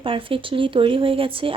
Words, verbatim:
Perfectly তৈরি হয়ে গেছে।